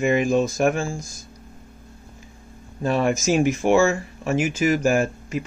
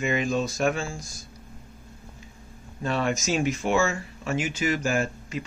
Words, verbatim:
very low sevens. Now I've seen before on YouTube that people